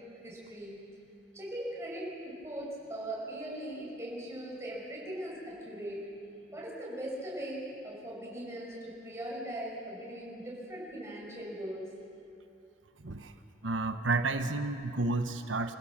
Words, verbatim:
history. Checking credit reports uh, yearly, it ensures everything is accurate. What is the best way uh, for beginners to prioritize uh, between different financial goals? Uh, prioritizing goals starts